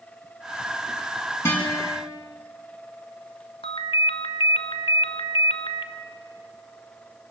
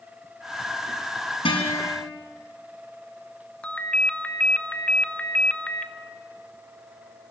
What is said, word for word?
(no speech)